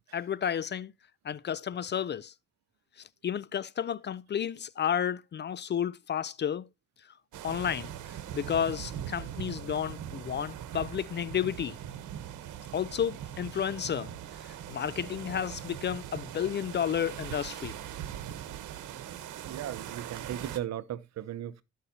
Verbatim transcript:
advertising, and customer service. Even customer complaints are now sold faster online because companies don't want public negativity. Also, influencer marketing has become a billion dollar industry. Yeah, we can take it a lot of revenue